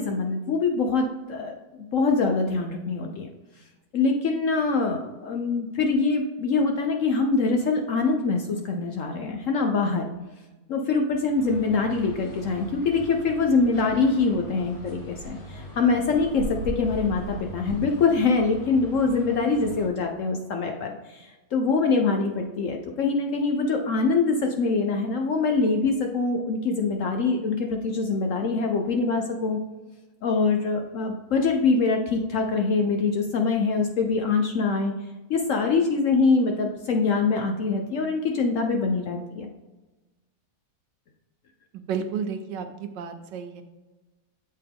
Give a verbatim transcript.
संबंधित, वो भी बहुत बहुत ज़्यादा ध्यान रखनी होती है। लेकिन फिर ये ये होता है ना कि हम दरअसल आनंद महसूस करने जा रहे हैं, है ना, बाहर, तो फिर ऊपर से हम जिम्मेदारी लेकर के जाएं, क्योंकि देखिए फिर वो जिम्मेदारी ही होते हैं एक तरीके से। हम ऐसा नहीं कह सकते कि हमारे माता पिता हैं, बिल्कुल हैं, लेकिन वो जिम्मेदारी जैसे हो जाते हैं उस समय पर, तो वो भी निभानी पड़ती है। तो कहीं ना कहीं वो जो आनंद सच में लेना है ना, वो मैं ले भी सकूँ, उनकी ज़िम्मेदारी, उनके प्रति जो जिम्मेदारी है वो भी निभा सकूँ, और बजट भी मेरा ठीक ठाक रहे, मेरी जो समय है उस पर भी आँच ना आए, ये सारी चीज़ें ही मतलब संज्ञान में आती रहती है और इनकी चिंता भी बनी रहती है। बिल्कुल, देखिए आपकी बात सही है।